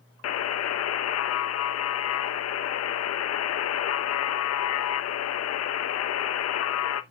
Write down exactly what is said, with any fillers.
(no speech)